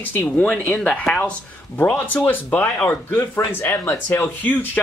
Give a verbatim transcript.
sixty-one in the house, brought to us by our good friends at Mattel. Huge shout